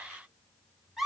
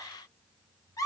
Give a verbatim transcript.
(no speech)